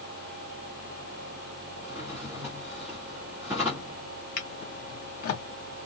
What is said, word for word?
(no speech)